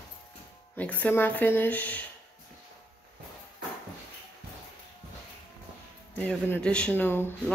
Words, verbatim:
like semi-finish. They have an additional